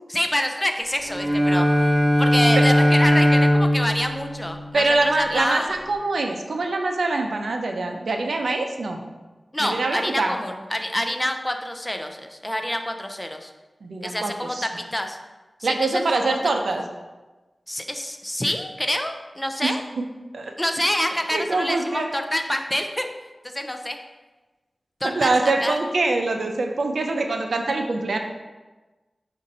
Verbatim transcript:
Sí, para nosotros es que es eso, ¿viste? Pero, porque de región a región es como que varía mucho. Pero la, ma la masa, ¿cómo es? ¿Cómo es la masa de las empanadas de allá? ¿De harina de maíz? No. No, harina, harina común, harina cuatro ceros, es, es harina cuatro ceros, harina que se hace como tapitas. ¿La sí, que usa para hacer tortas? Sí, creo, no sé, no sé, acá nosotros le decimos torta al pastel, entonces no sé. Tortas ¿Los de hacer ponqué? ¿Los de hacer ponqué esos de cuando cantan el cumpleaños?